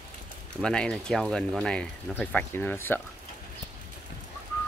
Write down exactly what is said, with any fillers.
Ban nãy là treo gần con này, nó phải phạch thì nó sợ.